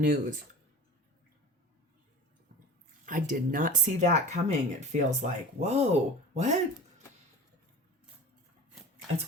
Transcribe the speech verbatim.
news. I did not see that coming. It feels like, whoa, what? That's